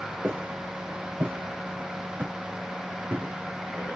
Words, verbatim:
(no speech)